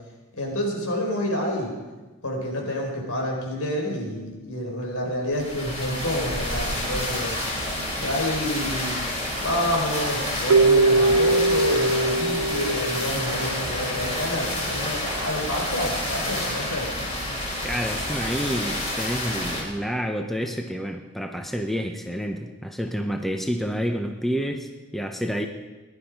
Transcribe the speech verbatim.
Entonces solemos ir ahí, porque no tenemos que pagar alquiler y, y la realidad es que no es cómodo. Ahí vamos, claro, ahí tenés el lago, todo eso, que bueno, para pasar el día es excelente. Hacerte unos matecitos ahí con los pibes y hacer ahí